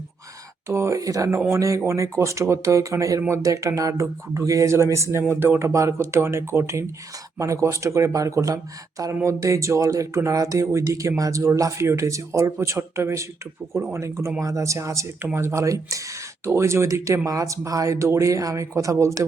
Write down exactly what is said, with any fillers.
তো এটা না অনেক অনেক কষ্ট করতে হয়, কারণ এর মধ্যে একটা নাট ঢুক ঢুকে গেছিলো মেশিনের মধ্যে, ওটা বার করতে অনেক কঠিন, মানে কষ্ট করে বার করলাম। তার মধ্যেই জল একটু নাড়াতে ওইদিকে মাছগুলো লাফিয়ে উঠেছে। অল্প ছোট্ট বেশ একটু পুকুর, অনেকগুলো মাছ আছে আছে একটু মাছ ভালোই। তো ওই যে ওই দিকটায় মাছ, ভাই দৌড়ে আমি কথা বলতে